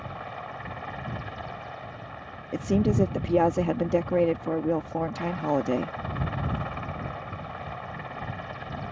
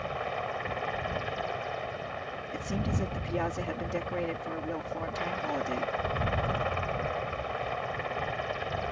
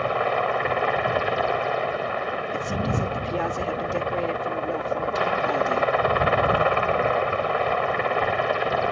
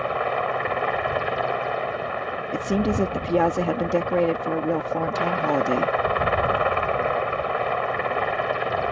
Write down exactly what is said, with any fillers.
It seemed as if the piazza had been decorated for a real Florentine holiday.